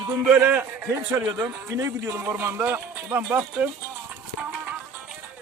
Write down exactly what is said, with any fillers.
Bugün böyle teyp çalıyordum. Yine gidiyordum ormanda. Ulan baktım.